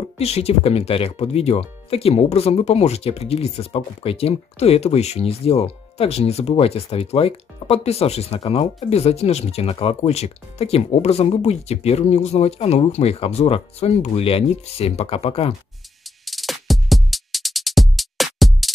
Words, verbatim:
пишите в комментариях под видео. Таким образом вы поможете определиться с покупкой тем, кто этого еще не сделал. Также не забывайте ставить лайк, а подписавшись на канал, обязательно жмите на колокольчик. Таким образом вы будете первыми узнавать о новых моих обзорах. С вами был Леонид, всем пока-пока.